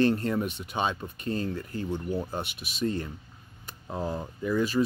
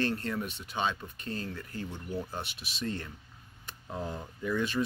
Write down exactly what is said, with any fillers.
seeing him as the type of king that he would want us to see him. Uh, there is